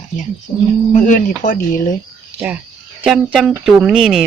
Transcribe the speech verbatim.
เนี่ยมืออื่นที่พอดีเลยจ้ะจังจังจุ่มนี่นี่